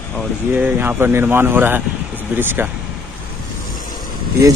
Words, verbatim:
और ये यहाँ पर निर्माण हो रहा है इस ब्रिज का। ये